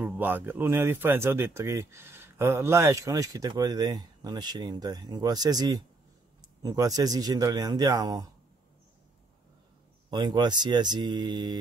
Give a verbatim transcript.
bug. L'unica differenza, ho detto che uh, là escono le scritte, come vedete non esce niente. In qualsiasi, in qualsiasi centrale andiamo o in qualsiasi